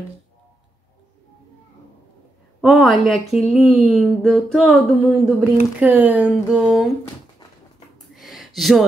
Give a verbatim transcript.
Olha que lindo, todo mundo brincando.